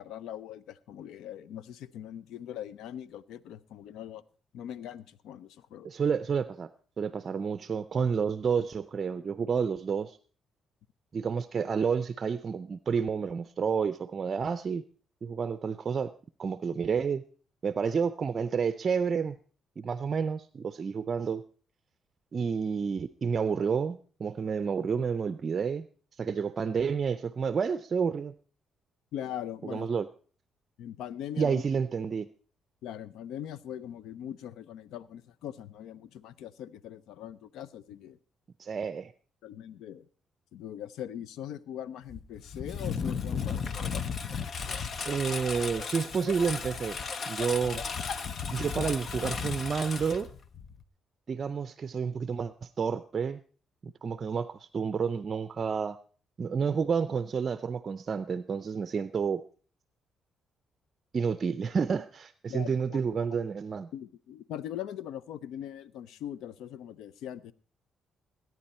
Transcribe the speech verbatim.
agarrar la vuelta. Es como que, no sé si es que no entiendo la dinámica o qué, pero es como que no, lo- no me engancho jugando esos juegos. Suele, suele pasar, suele pasar mucho con los dos, yo creo. Yo he jugado los dos. Digamos que a LOL sí caí como un primo me lo mostró y fue como de, ah, sí, estoy jugando tal cosa, como que lo miré, me pareció como que entre chévere y más o menos, lo seguí jugando y, y me aburrió, como que me, me aburrió, me, me olvidé, hasta que llegó pandemia y fue como de, bueno, estoy aburrido, Claro, bueno, juguemos LOL. en pandemia Y ahí sí le entendí. Claro, en pandemia fue como que muchos reconectamos con esas cosas, no había mucho más que hacer que estar encerrado en tu casa, así que Sí. realmente se tuvo que hacer. ¿Y sos de jugar más en P C o sos de jugar más? Eh, si es posible empecé. Yo, yo para jugar con mando, digamos que soy un poquito más torpe, como que no me acostumbro, nunca, no, no he jugado en consola de forma constante, entonces me siento inútil. Me siento Claro. inútil jugando en, en mando. Particularmente para los juegos que tienen que ver con shooters o eso, como te decía antes,